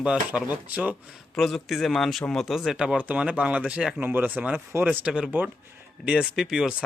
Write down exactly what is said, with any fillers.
বা সর্বোচ্চ প্রযুক্তি যে মানসম্মত, যেটা বর্তমানে বাংলাদেশে এক নম্বর আছে, মানে ফোর স্টেপের বোর্ড ডিএসপি পিওর